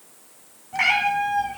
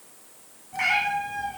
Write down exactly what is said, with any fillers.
(no speech)